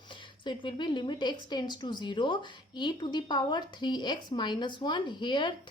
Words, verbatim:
So it will be limit x tends to zero, e to the power three x minus one. Here